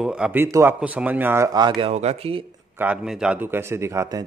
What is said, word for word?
तो अभी तो आपको समझ में आ, आ गया होगा कि कार्ड में जादू कैसे दिखाते हैं।